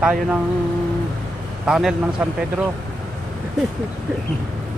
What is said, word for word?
Tayo ng tunnel ng San Pedro.